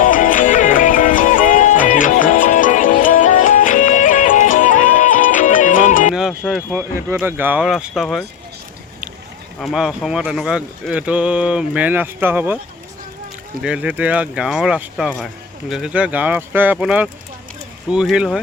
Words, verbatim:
কিমান ধুনীয়া আছে। এইটো এটা গাঁৱৰ ৰাস্তা হয়। আমাৰ অসমত এনেকুৱা এইটো মেইন ৰাস্তা হ'ব। দিল্লীত এয়া গাঁৱৰ ৰাস্তা হয়। দিল্লীতে গাঁৱৰ ৰাস্তাই আপোনাৰ টু হিল হয়।